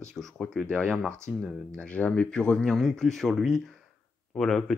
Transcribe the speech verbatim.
parce que je crois que derrière, Martin n'a jamais pu revenir non plus sur lui. Voilà, petit